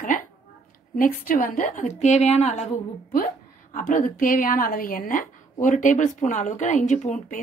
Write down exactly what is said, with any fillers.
சேர்த்துக்கிறேன். நெக்ஸ்ட்டு வந்து அதுக்கு தேவையான அளவு உப்பு, அப்புறம் அதுக்கு தேவையான அளவு எண்ணெய், ஒரு டேபிள் ஸ்பூன் அளவுக்கு நான் இஞ்சி பூண்டு பேஸ்ட்